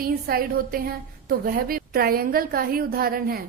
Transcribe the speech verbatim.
तीन साइड होते हैं तो वह भी ट्रायंगल का ही उदाहरण है।